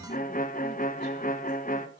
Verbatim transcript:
(no speech)